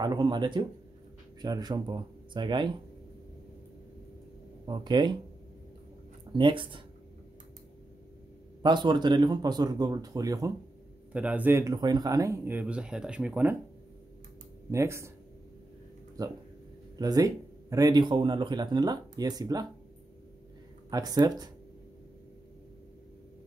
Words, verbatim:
علىهم مالتيو شاري شامبو ساجاي اوكي next باسورد تدليهم باسورد قبل تدخليهم تدا زيد لخوين خاني بزح تاشمي كونن next زو لذي ready خونا لو خيلاتن لا yes يبلا accept